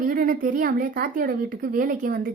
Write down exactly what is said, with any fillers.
வீடுன்னு தெரியாமலே கார்த்தியோட வீட்டுக்கு வேலைக்கு வந்து